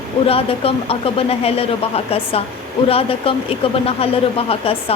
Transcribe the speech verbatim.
Uradakam akabana helera bahakasa. Uradakam ikabana halera bahakasa.